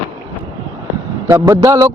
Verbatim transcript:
તો બધા લોકો